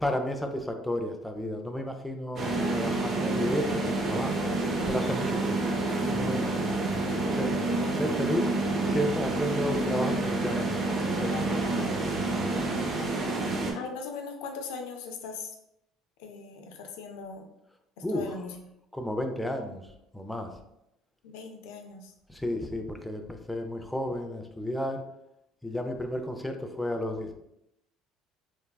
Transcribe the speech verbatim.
para mí es satisfactoria esta vida. No me imagino trabajando en esto, en el trabajo, pero hace mucho tiempo. No me imagino. Ser, ser feliz siempre haciendo un trabajo que me llama. ¿Y más o menos cuántos años estás eh, ejerciendo esto Uf, de la música? Como veinte años o más. veinte años. Sí, sí, porque empecé muy joven a estudiar y ya mi primer concierto fue a los